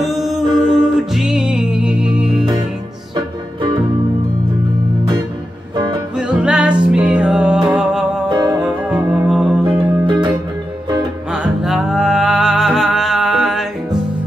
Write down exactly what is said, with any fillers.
blue jeans will last me all my life.